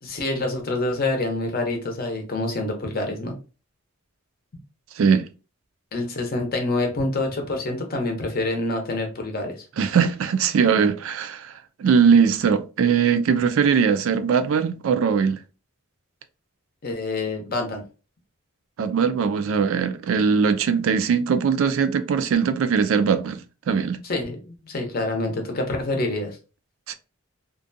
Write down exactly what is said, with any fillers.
Sí, los otros dos se verían muy raritos ahí, como siendo pulgares, ¿no? Sí. El sesenta y nueve punto ocho por ciento también prefiere no tener pulgares. Sí, obvio. Listo. Eh, ¿qué preferirías, ser Batman o Robin? Eh, Batman. Batman, vamos a ver. El ochenta y cinco punto siete por ciento prefiere ser Batman también. Sí, sí, claramente. ¿Tú qué preferirías?